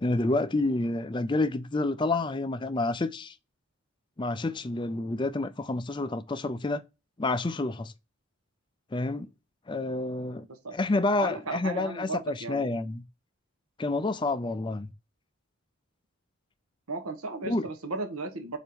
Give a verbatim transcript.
يعني دلوقتي الاجيال الجديده اللي طالعه هي ما ما عاشتش ما عاشتش ال- ال- بدايه من ألفين وخمستاشر و13 وكده، ما عاشوش اللي حصل. فاهم؟ آه بس احنا اقول بقى لك على احنا حاجه بقى يعني للاسف برضك عشناه يعني. يعني. كان الموضوع صعب والله. ما هو كان صعب يا اسطى، قول. بس برضك دلوقتي